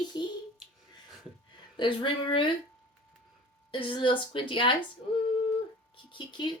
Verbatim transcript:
There's Rimuru. There's his little squinty eyes. Ooh, cute, cute, cute.